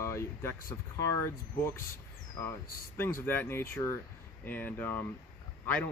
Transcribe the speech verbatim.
uh, decks of cards, books, uh, things of that nature. And um, I don't